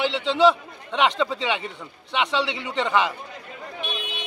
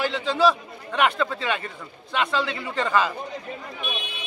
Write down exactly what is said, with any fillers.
अहिले चाहिँ राष्ट्रपति राखेर छन् सात सालदेखि लुटेर खायो।